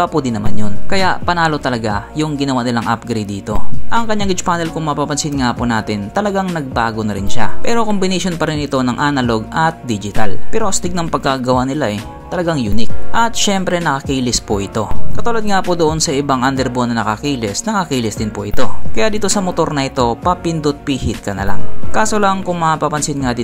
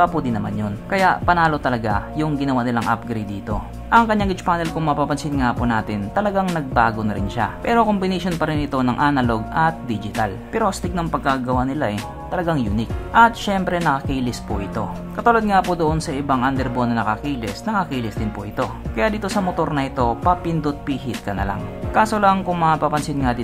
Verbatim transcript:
Apo din naman yun. Kaya panalo talaga yung ginawa nilang upgrade dito. Ang kanyang gauge panel kung mapapansin nga po natin talagang nagbago na rin siya. Pero combination pa rin ito ng analog at digital. Pero astig ng pagkagawa nila eh. Talagang unique. At syempre nakakilis po ito. Katulad nga po doon sa ibang underbone na nakakilis, nakakilis din po ito. Kaya dito sa motor na ito, papindot pihit ka na lang. Kaso lang kung mapapansin nga dito